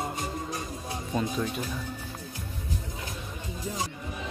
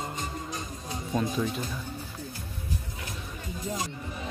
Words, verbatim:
कौन तो इटा था